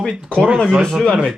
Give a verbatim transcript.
Koronavirüsünü vermek.